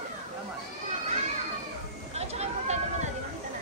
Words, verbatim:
At saka importante mo natin, makita natin.